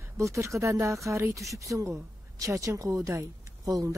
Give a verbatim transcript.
Былтыркыдан да кары түшүпсүң го. Чачың куудай, колуңда